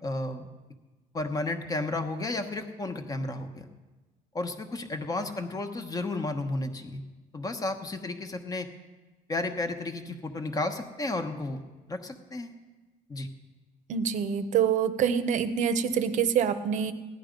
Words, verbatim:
Permanent camera हो गया या फिर एक फ़ोन का कैमरा हो गया। और उसमें कुछ एडवांस कंट्रोल तो ज़रूर मालूम होने चाहिए। तो बस आप उसी तरीके से अपने प्यारे-प्यारे तरीके की फ़ोटो निकाल सकते हैं और उनको रख सकते हैं। जी। जी, तो कहीं न इतने अच्छी तरीके से आपने